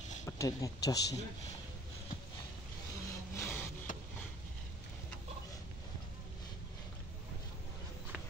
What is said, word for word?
Pedet ngejos sih.